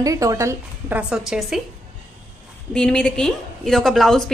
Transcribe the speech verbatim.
total dress వచ్చేసి దీని మీదకి ఇది ఒక బ్లౌజ్